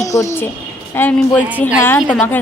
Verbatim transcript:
করছে। আমি বলছি হ্যাঁ তোমাকে